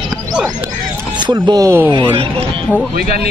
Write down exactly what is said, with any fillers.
Full ball. Oh. We got